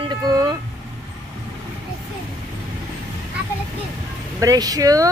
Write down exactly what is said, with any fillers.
ఎందుకు బ్రష్